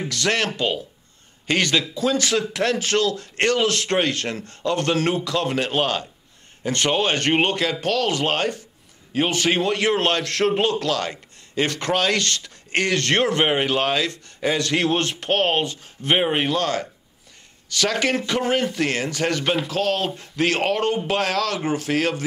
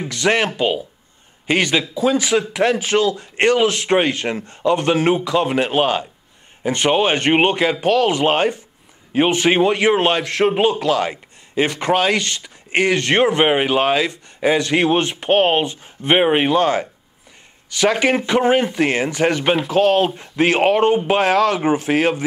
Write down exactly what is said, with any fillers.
example. He's the quintessential illustration of the new covenant life. And so as you look at Paul's life, you'll see what your life should look like. If Christ is your very life, as he was Paul's very life. Second Corinthians has been called the autobiography of the